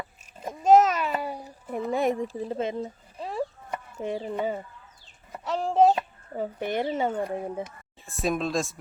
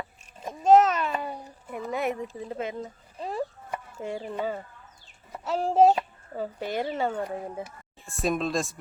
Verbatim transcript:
എന്നാ ഇത് ഇതിന്റെ പേരെന്നാ പേരെന്നാ പേരെന്നാന്ന് പറയും ഇതിന്റെ സിമ്പിൾ റെസിപ്പി